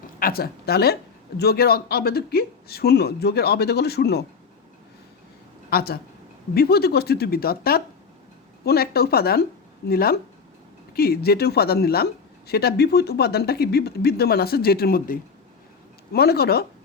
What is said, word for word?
আচ্ছা, তাহলে যোগের অবেদক কি? শূন্য। যোগের অবেদক হলো শূন্য। আচ্ছা, বিপরীত কর্তৃত্ববিদ অর্থাৎ কোনো একটা উপাদান নিলাম, কি জেটের উপাদান নিলাম, সেটা বিপরীত উপাদানটা কি বিদ্যমান আছে জেটের মধ্যে। মনে করো